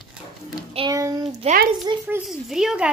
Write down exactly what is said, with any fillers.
And that is it for this video, guys.